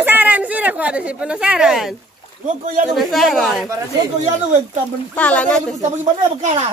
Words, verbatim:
Penasaran sih aku ada sih penasaran. Kok ya lu? Kok ya lu? Salah nanti. Tapi gimana bakal?